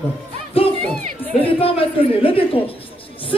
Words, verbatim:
Donc, le départ maintenant, le décompte.